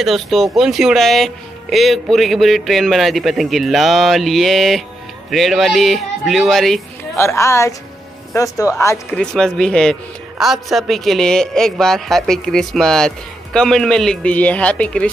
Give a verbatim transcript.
दोस्तों कौन सी उड़ा है? एक पूरी की पूरी ट्रेन बना दी पतंग की, लाल, ये रेड वाली, ब्लू वाली। और आज दोस्तों आज क्रिसमस भी है। आप सभी के लिए एक बार हैप्पी क्रिसमस। कमेंट में लिख दीजिए हैप्पी क्रिसमस।